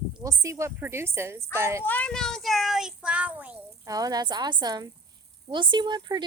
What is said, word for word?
we'll see what produces. But watermelons are already flowering. Oh, that's awesome. We'll see what produces.